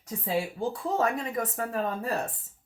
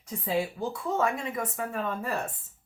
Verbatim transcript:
to say, well, cool, I'm going to go spend that on this.